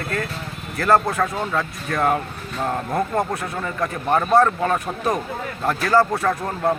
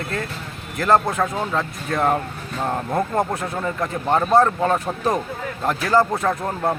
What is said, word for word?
থেকে জেলা প্রশাসন রাজ্য মহকুমা প্রশাসনের কাছে বারবার বলা সত্ত্বেও জেলা প্রশাসন বা